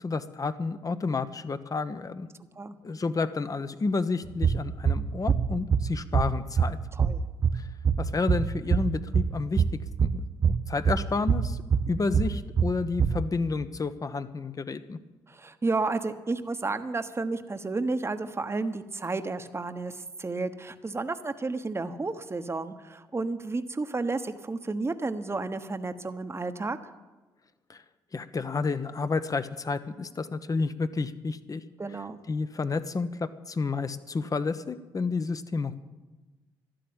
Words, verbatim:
sodass Daten automatisch übertragen werden. Super, So bleibt dann alles übersichtlich an einem Ort und Sie sparen Zeit. toll. Was wäre denn für Ihren Betrieb am wichtigsten? Zeitersparnis, Übersicht oder die Verbindung zu vorhandenen Geräten? Ja, also ich muss sagen, dass für mich persönlich also vor allem die Zeitersparnis zählt, besonders natürlich in der Hochsaison. Und wie zuverlässig funktioniert denn so eine Vernetzung im Alltag? Ja, gerade in arbeitsreichen Zeiten ist das natürlich wirklich wichtig. Genau. Die Vernetzung klappt zumeist zuverlässig, wenn die Systeme